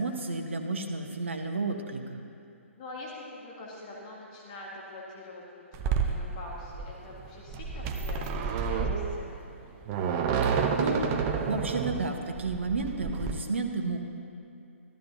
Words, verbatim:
эмоции для мощного финального отклика. Ну а если публика все равно начинает аплодировать в паузе, это вообще сильно влияет? Вообще-то да, в такие моменты аплодисменты могут